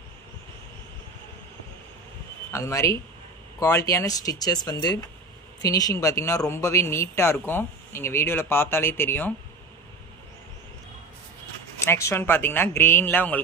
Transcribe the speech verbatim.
அது மாதிரி குவாலிட்டியான ஸ்டிச்சஸ் வந்து ஃபினிஷிங் பார்த்திங்கன்னா ரொம்பவே நீட்டாக இருக்கும். நீங்கள் வீடியோவில் பார்த்தாலே தெரியும். நெக்ஸ்ட் ஒன் பார்த்திங்கன்னா கிரெயினில் உங்களுக்கு